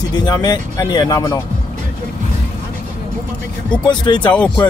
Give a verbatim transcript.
the Nyame and the Namano. Who go straight out,